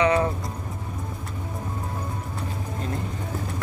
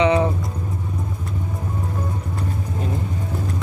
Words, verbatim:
uh, ini